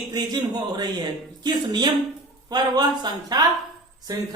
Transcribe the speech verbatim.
increasing हो रही है, किस नियम पर वह संख्या श्रृंखला